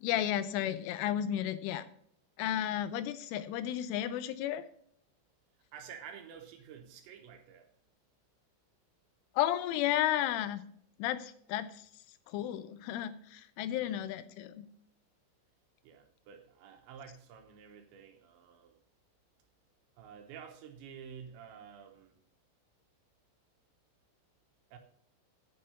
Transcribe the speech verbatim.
Yeah, yeah. Sorry, yeah, I was muted. Yeah. Uh, what did say? What did you say about Shakira? I said I didn't know she could skate like that. Oh yeah, that's that's cool. I didn't know that too. Yeah, but I, I like the song and everything. Um, uh, they also did um, uh,